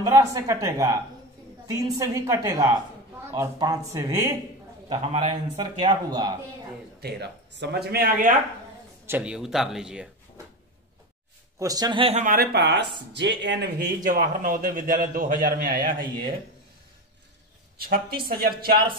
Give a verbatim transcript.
पंद्रह से कटेगा, तीन से भी कटेगा और पांच से भी, तो हमारा आंसर क्या हुआ? तेरह। समझ में आ गया? चलिए उतार लीजिए। क्वेश्चन है हमारे पास, जे एन वी जवाहर नवोदय विद्यालय दो हजार में आया है ये, छत्तीस हजार चार